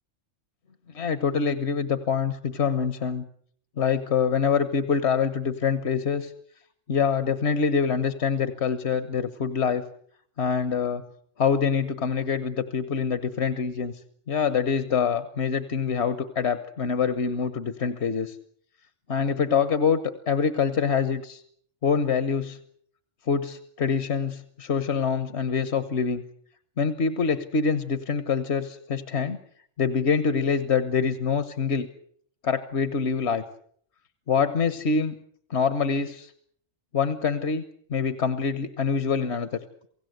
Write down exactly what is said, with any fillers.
Yeah, I totally agree with the points which you have mentioned. Like uh, whenever people travel to different places, yeah, definitely they will understand their culture, their food life, and uh, how they need to communicate with the people in the different regions. Yeah, that is the major thing we have to adapt whenever we move to different places. And if we talk about every culture has its own values, foods, traditions, social norms, and ways of living. When people experience different cultures firsthand, they begin to realize that there is no single correct way to live life. What may seem normal is one country may be completely unusual in another.